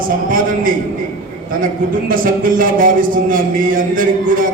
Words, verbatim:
సంపాదనని తన కుటుంబ సభ్యుల్లా భావిస్తున్న మీ అందరికి కూడా